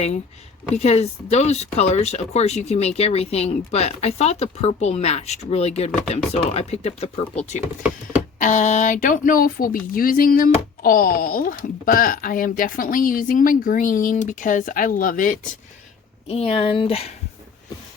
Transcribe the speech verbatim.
because those colors, of course, you can make everything, but I thought the purple matched really good with them, so I picked up the purple too. I don't know if we'll be using them all, but I am definitely using my green because I love it. And